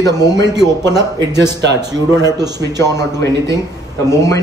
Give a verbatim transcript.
The moment you open up, it just starts. You don't have to switch on or do anything. The moment